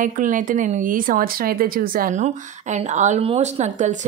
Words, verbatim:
వినాయకులను అయితే నేను ఈ సంవత్సరం అయితే చూశాను. అండ్ ఆల్మోస్ట్ నాకు తెలిసి